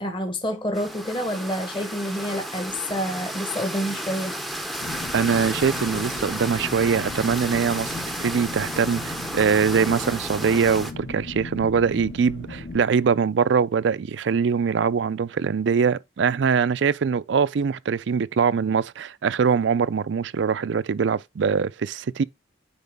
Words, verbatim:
على مستوى القارات وكده ولا شايف ان هي لا لسه لسه قدامها شوية؟ انا شايف ان لسه قدامها شويه. اتمنى ان هي مصر تبتدي تهتم، آه، زي مثلا السعوديه وتركي آل الشيخ، ان هو بدا يجيب لعيبه من بره وبدا يخليهم يلعبوا عندهم في الانديه. احنا انا شايف انه اه في محترفين بيطلعوا من مصر، اخرهم عمر مرموش اللي راح دلوقتي بيلعب ب- في السيتي.